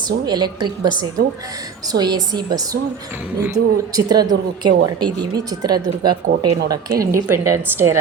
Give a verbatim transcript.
Bus electric bus ಇದು. So A C bus ಇದು. ಚಿತ್ರದುರ್ಗಕ್ಕೆ ಹೊರಟಿದ್ದೀವಿ. ಚಿತ್ರದುರ್ಗ ಕೋಟೆ ನೋಡೋಕ್ಕೆ. Independence day